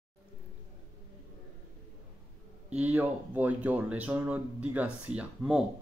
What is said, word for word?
Io voglio l'esonero di Garzia, mo!